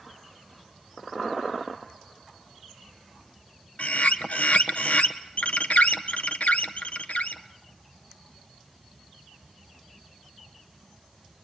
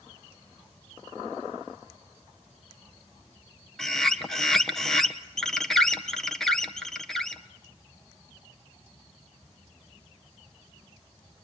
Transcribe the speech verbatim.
(no speech)